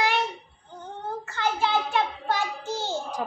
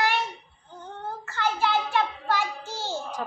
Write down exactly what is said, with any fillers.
खायच्या चपाती.